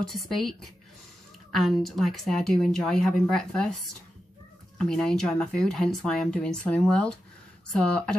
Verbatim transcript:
to speak. And like I say, I do enjoy having breakfast. I mean, I enjoy my food, hence why I'm doing Slimming World. So I don't